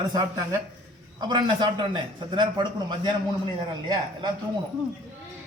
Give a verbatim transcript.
அதை சாப்பிட்டாங்க. அப்புறம் என்ன சாப்பிட்டோன்னே சத்து நேரம் படுக்கணும், மத்தியானம் மூணு மணி நேரம் இல்லையா, எல்லாம் தூங்கணும்.